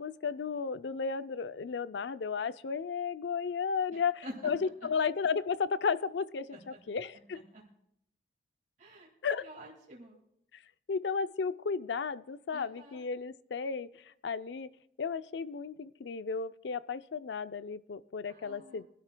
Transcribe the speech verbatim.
Música do do Leandro Leonardo, eu acho, "Ê, Goiânia", então a gente estava lá e do nada começou a tocar essa música e a gente: "É o quê?". Que ótimo. Então, assim, o cuidado, sabe, que Aham. eles têm ali, eu achei muito incrível, eu fiquei apaixonada ali por por aquela ci